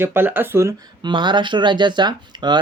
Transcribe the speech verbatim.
राज्यपाल असून महाराष्ट्र राज्याचा